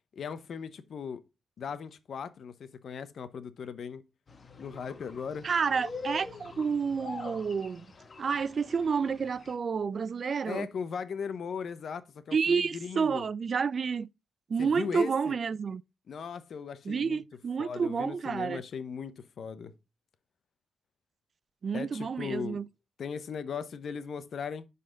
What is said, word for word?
E é um filme, tipo, da A vinte e quatro, não sei se você conhece, que é uma produtora bem no hype agora. Cara, é com o... Ah, eu esqueci o nome daquele ator É, brasileiro. com o Wagner Moura, exato, só que é um filme gringo. Isso, já vi. Você viu Muito bom esse? mesmo. Nossa, eu achei Vi, muito foda. muito Eu vi no bom, cinema, cara. achei muito foda. É Muito bom tipo, mesmo. tem esse negócio deles mostrarem.